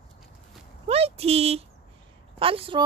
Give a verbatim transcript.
Whitey, what's wrong?